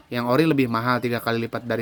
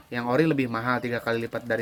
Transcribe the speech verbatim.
Yang ori lebih mahal, tiga kali lipat dari